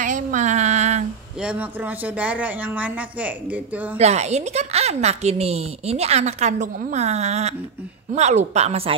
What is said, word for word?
Emang ya mau ke rumah saudara yang mana kek gitu. Nah ini kan anak ini, ini anak kandung emak. Mm-mm. Emak lupa sama saya.